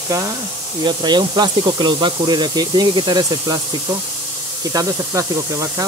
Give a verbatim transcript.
Acá y otro allá, un plástico que los va a cubrir aquí. Tienen que quitar ese plástico. Quitando ese plástico que va acá,